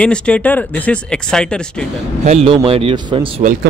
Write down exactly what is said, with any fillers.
In stator, this is exciter stator. Hello my dear friends, welcome